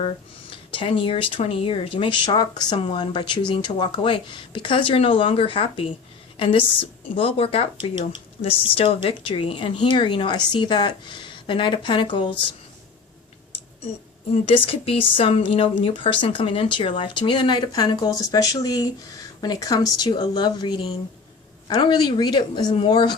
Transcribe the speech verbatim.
ten years, twenty years. You may shock someone by choosing to walk away because you're no longer happy. And this will work out for you. This is still a victory. And here, you know, I see that the Knight of Pentacles, this could be some, you know, new person coming into your life. To me, the Knight of Pentacles, especially when it comes to a love reading, I don't really read it as more